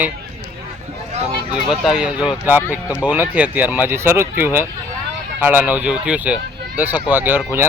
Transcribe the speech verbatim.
જે બતાવીએ જો ટ્રાફિક તો બહુ નથી અત્યારમાં, હજી શરૂ જ થયું છે, સાડા નવ જેવું થયું છે, દસક વાગે હરખું